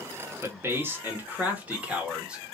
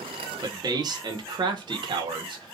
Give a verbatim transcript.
but base and crafty cowards